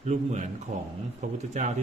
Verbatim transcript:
รูปเหมือนของพระพุทธเจ้าที่